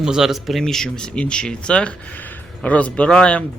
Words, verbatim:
Ми зараз переміщуємося в інший цех, розбираємо,